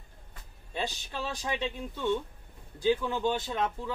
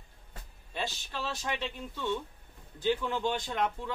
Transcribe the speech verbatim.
ash colour শাড়িটা কিন্তু যে কোনো বয়সের আপুরা